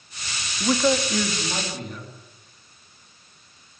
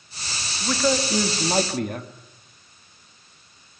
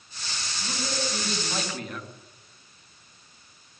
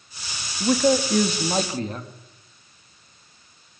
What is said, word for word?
weaker is likelier.